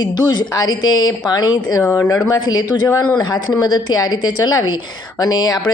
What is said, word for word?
સીધું જ આ રીતે પાણી નળમાંથી લેતું જવાનું અને હાથની મદદથી આ રીતે ચલાવી અને આપણે